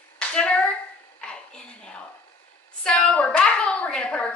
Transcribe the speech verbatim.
dinner at In-N-Out. So we're back home. We're gonna put our